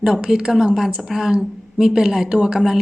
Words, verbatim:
ดอกพิษกำลังบานสะพรั่งมีเป็ดหลายตัวกำลัง